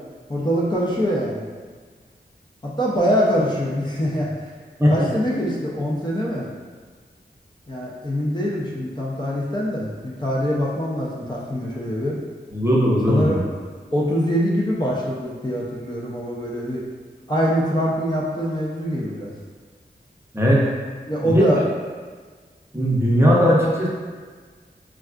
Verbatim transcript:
Ortalık karışıyor yani. Hatta bayağı karışıyor. Kaç sene geçti? on sene mi? Yani emin değilim şimdi tam tarihten de. Bir tarihe bakmam lazım takvime şöyle bir. Olur olur. Sanırım otuz yedi gibi başladı diye hatırlıyorum ama böyle bir aynı Trump'ın yaptığı mevzu gibi biraz. Evet. Ya o da dünyada açıkçası